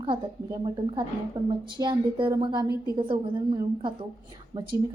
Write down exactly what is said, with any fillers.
खातात. मी काय मटण खात नाही, पण मच्छी आणली तर मग आम्ही तिघं चौघंजण मिळून खातो. मच्छी मी